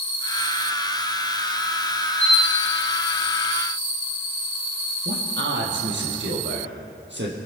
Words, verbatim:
"What odds, Missus Gilbert?" said